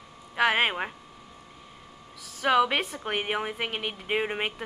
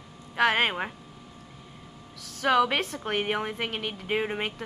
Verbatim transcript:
Uh, anyway. So basically, the only thing you need to do to make this